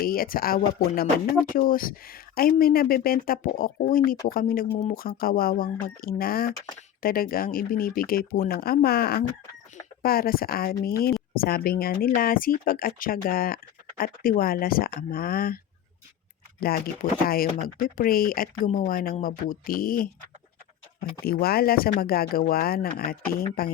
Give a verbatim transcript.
At sa awa po naman ng Diyos, ay may nabebenta po ako. Hindi po kami nagmumukhang kawawang mag-ina. Talagang ibinibigay po ng Ama ang para sa amin. Sabi nga nila, sipag at tiyaga at tiwala sa Ama. Lagi po tayo magpe-pray at gumawa ng mabuti. Magtiwala sa magagawa ng ating Panginoon.